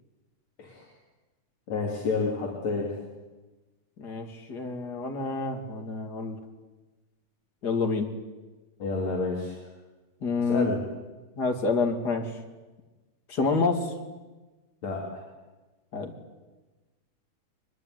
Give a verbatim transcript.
ماشي يلا حطيت. ماشي. وانا وانا اقول. يلا بينا. يلا يا باشا. مم، اسأل. هسأل انا. ماشي. في شمال مصر؟ لا. حلو.